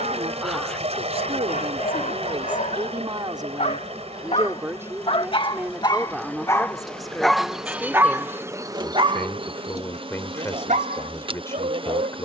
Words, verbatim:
Northwest, school event Saint Mary's, eighty miles away. In Gilbert, we went to Manitoba on a harvest excursion and stayed there. We trained patrolling plain presence while his richly tailored